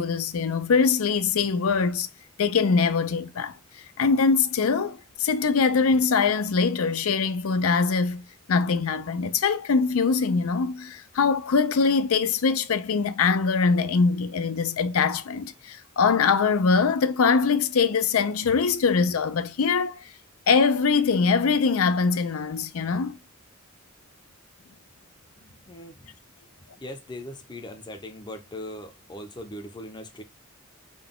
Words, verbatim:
this, you know, fiercely say words they can never take back, and then still sit together in silence later, sharing food as if nothing happened. It's very confusing, you know, how quickly they switch between the anger and the eng- this attachment. On our world, the conflicts take the centuries to resolve, but here, everything, everything happens in months, you know. Yes, there's a speed unsettling, but uh, also beautiful in a strict.